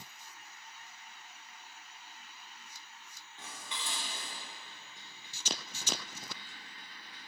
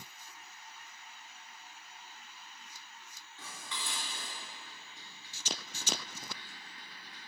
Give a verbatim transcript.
(no speech)